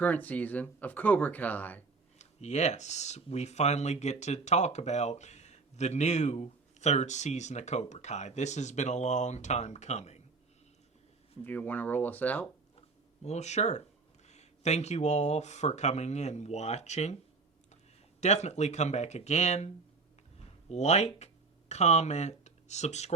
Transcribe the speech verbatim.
current season of Cobra Kai. Yes, we finally get to talk about the new third season of Cobra Kai. This has been a long time coming. Do you want to roll us out? Well, sure. Thank you all for coming and watching. Definitely come back again. Like, comment, subscribe.